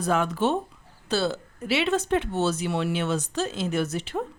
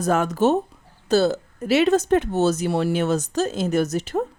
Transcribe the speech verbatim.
आजाद गो तो रेडियोस पे बोज यमो न्यूज़ तो इहंदेव जिठ्यो